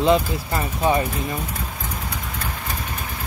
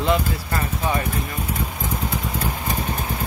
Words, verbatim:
I love this kind of cars, you know.